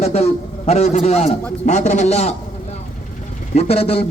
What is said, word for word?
അറിയിക്കുകയാണ്. മാത്രമല്ല ഇത്തരത്തിൽ